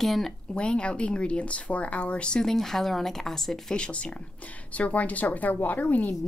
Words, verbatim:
begin weighing out the ingredients for our Soothing Hyaluronic Acid Facial Serum. So we're going to start with our water. We need